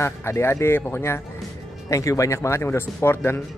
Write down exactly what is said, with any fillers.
adik-adik, pokoknya thank you banyak banget yang udah support dan